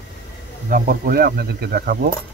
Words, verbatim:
Jumper করে আপনাদেরকে দেখাবো।